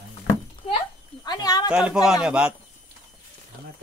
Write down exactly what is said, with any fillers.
अनि आमा तैले पकाउने भात